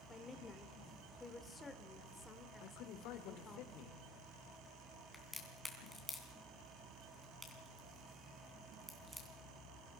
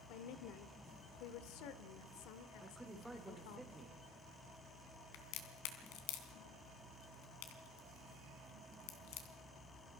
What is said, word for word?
By midnight, we were certain that some accident I couldn't find one to fit me.